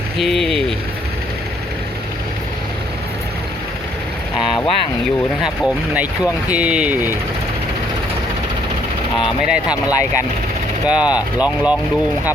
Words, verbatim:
ที่ว่างอยู่นะครับผมในช่วงที่ไม่ได้ทำอะไรกันก็ลองลองดูครับ